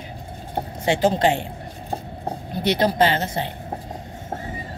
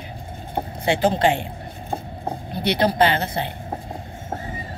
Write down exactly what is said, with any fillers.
ใส่ต้มไก่บางทีต้มปลาก็ใส่